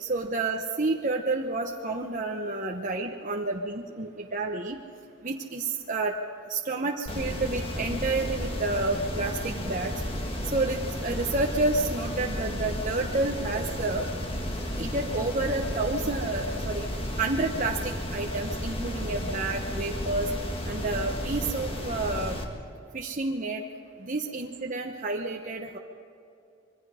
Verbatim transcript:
So the sea turtle was found on uh, died on the beach in Italy, which is uh, stomachs filled with entirely with uh, plastic bags. So the uh, researchers noted that the turtle has uh, eaten over a thousand, uh, sorry, hundred plastic items, including a bag, wafers, and a piece of uh, fishing net. This incident highlighted